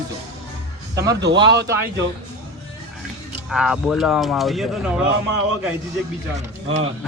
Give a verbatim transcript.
તમારે ધોવા આવો તો આવી જાઓ. આ બોલાવવામાં આવે તો નવડાવવામાં આવો ગાયજી એક બિચારો. હા